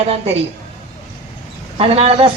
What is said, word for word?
தான் தெரியும். அதனாலதான்